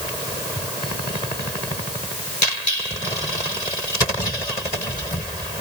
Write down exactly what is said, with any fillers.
(no speech)